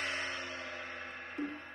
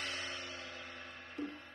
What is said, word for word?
(no speech)